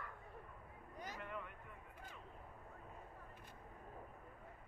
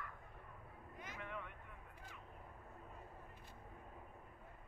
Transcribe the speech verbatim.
这边让人真的。